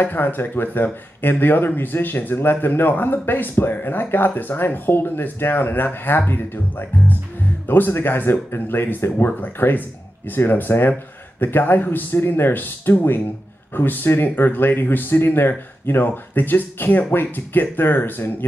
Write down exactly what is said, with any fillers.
contact with them and the other musicians and let them know, I'm the bass player and I got this. I am holding this down and I'm happy to do it like this. Those are the guys that, and ladies that work like crazy. You see what I'm saying? The guy who's sitting there stewing, who's sitting, or lady who's sitting there, you know, they just can't wait to get theirs and, you